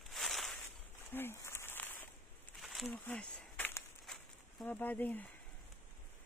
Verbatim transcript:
Ay, sa wakas, nakaba din.